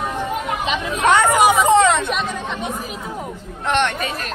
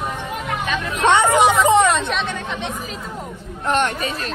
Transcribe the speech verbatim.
Dá pra ver. Faz uma forma. Joga na cabeça e frita o ovo. Ah, entendi.